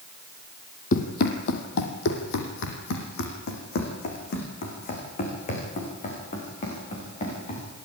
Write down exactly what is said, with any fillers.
(no speech)